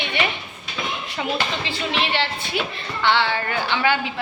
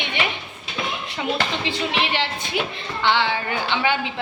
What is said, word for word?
এই যে সমস্ত কিছু নিয়ে যাচ্ছি। আর আমরা